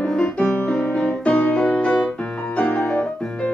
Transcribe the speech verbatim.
(no speech)